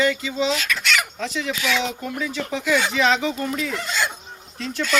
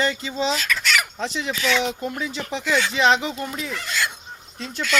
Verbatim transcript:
किंवा असे जे कोंबडींचे पक्ष जी आगाऊ कोंबडी तिचे